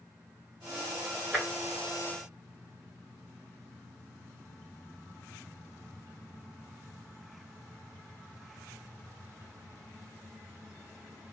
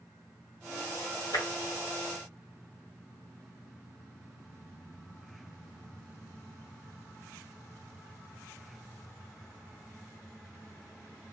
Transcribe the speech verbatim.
(no speech)